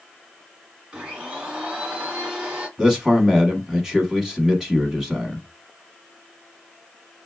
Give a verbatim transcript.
Thus far, madam, I cheerfully submit to your desire.